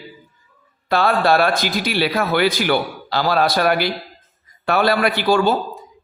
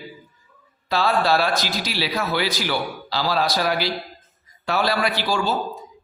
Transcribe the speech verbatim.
তার দ্বারা চিঠিটি লেখা হয়েছিল আমার আসার আগেই। তাহলে আমরা কি করব?